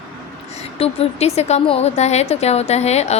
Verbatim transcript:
to fifty से कम होता है तो क्या होता है